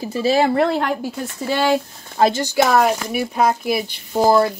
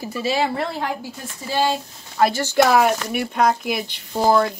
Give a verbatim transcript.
And today I'm really hyped because today I just got the new package for